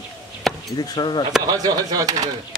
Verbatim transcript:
이렇게 썰어라. 하세요, 하세요, 하세요.